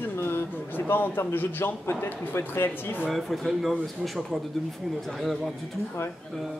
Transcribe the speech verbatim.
Euh, je sais pas, en termes de jeu de jambes, peut-être, il faut être réactif. Ouais, il faut être réactif. Non, parce que moi je suis un coureur de demi-fond, donc ça n'a rien à voir du tout. Ouais. Euh,